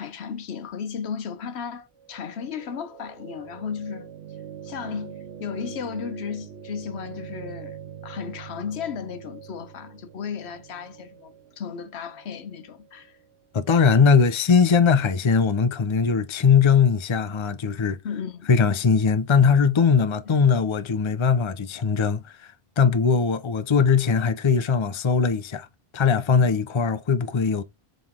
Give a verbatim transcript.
买产品和一些东西，我怕它产生一些什么反应，然后就是像有一些我就只只喜欢就是很常见的那种做法，就不会给它加一些什么不同的搭配那种。呃，当然，那个新鲜的海鲜，我们肯定就是清蒸一下哈，就是嗯嗯非常新鲜。但它是冻的嘛，冻的我就没办法去清蒸。但不过我我做之前还特意上网搜了一下，它俩放在一块儿会不会有